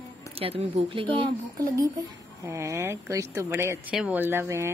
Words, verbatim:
क्या तुम्हें भूख लगी है? भूख लगी है, कुछ तो बड़े अच्छे बोलना पे हैं।